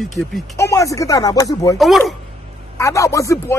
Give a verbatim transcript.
Pick a pick. Oh, my secretary, I was a boy. Oh, I was a boy.